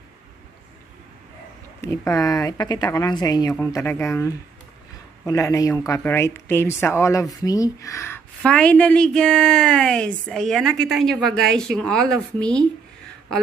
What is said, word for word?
Ipa, ipakita ko lang sa inyo kung talagang wala na yung copyright claim sa All of Me. Finally guys! Ayan, nakita nyo ba guys yung All of Me?